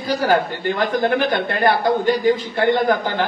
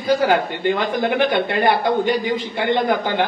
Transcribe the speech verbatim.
राहते. देवाचं लग्न करते आणि आता उद्या देव शिकारीला जाताना